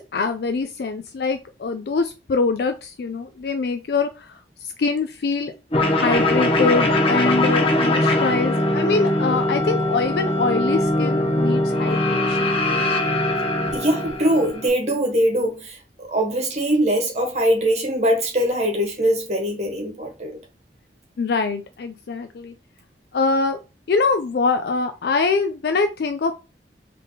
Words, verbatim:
a very sense. Like uh, those products, you know, they make your skin feel hydrated and moisturized. I mean, uh, I think or even oily skin needs hydration. Yeah, true. They do. They do. Obviously, less of hydration, but still, hydration is very, very important. Right, exactly. Uh, you know what? Uh, I when I think of